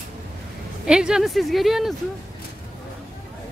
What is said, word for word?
Evcan'ı siz görüyorsunuz mu?